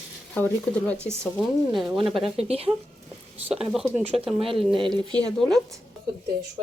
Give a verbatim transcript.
هوريكم دلوقتي الصابون وانا برغي بيها. بصوا انا باخد من شويه الميه اللي فيها دولت، باخد شويه